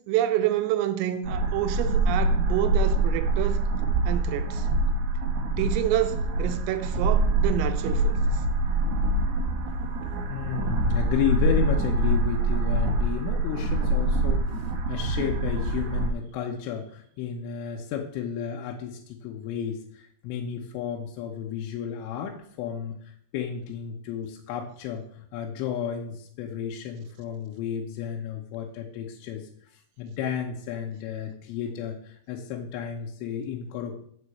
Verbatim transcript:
We have to remember one thing: uh, oceans act both as protectors and threats, teaching us respect for the natural forces. Mm, agree, very much agree with you. And you know, oceans also uh, shape a human culture in uh, subtle uh, artistic ways. Many forms of visual art, from painting to sculpture, uh, draw inspiration from waves and uh, water textures. Dance and uh, theater uh, sometimes uh, incorporate